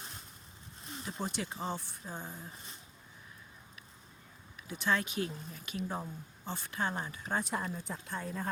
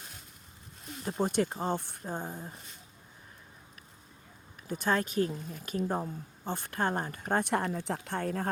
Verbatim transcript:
the project of uh, the Thai King Kingdom of Thailand ราชอาณาจักรไทยนะคะ